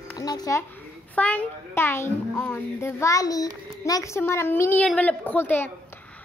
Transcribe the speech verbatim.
Next है fun time on Diwali. Next हमारा minion वाला खोलते हैं।